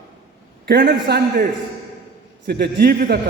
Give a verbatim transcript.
colonel സാൻഡേഴ്സിൻ്റെ ജീവിത